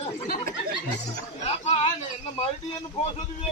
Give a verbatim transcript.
என்ன மறுபடியும் என்ன போக சொல்லுவீங்க?